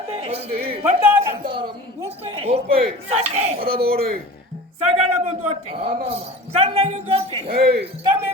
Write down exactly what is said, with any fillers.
உப்பு சகலமும் தோற்றி சன்னமும் தோற்றி